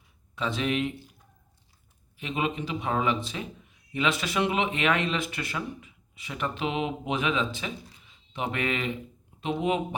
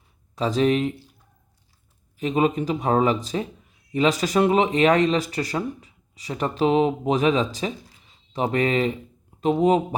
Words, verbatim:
কাজেই এগুলো কিন্তু ভালো লাগছে। ইলাস্ট্রেশনগুলো এআই ইলাস্ট্রেশন সেটা তো বোঝা যাচ্ছে, তবে তবুও